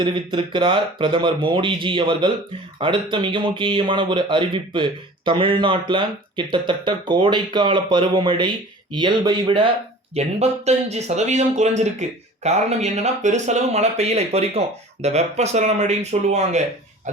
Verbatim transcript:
தெரிவித்திருக்கிறார் பிரதமர் மோடிஜி அவர்கள். அடுத்த மிக முக்கியமான ஒரு அறிவிப்பு, தமிழ்நாட்டில் கிட்டத்தட்ட கோடைக்கால பருவமழை இயல்பை விட எண்பத்தஞ்சு சதவீதம் குறைஞ்சிருக்கு. காரணம் என்னன்னா பெருசளவு மழை பெய்யல. இப்போ வரைக்கும் இந்த வெப்பசலன மழைன்னு சொல்லுவாங்க,